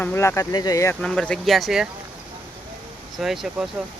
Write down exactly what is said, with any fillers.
મુલાકાત લેજો, એક નંબર જગ્યા છે, જોઈ શકો છો।